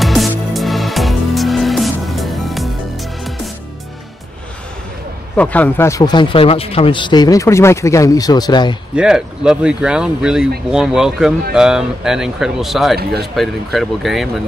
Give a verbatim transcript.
Well, Callum, first of all, thanks very much for coming to Stevenage. What did you make of the game that you saw today? Yeah, lovely ground, really warm welcome, um, and incredible side. You guys played an incredible game, and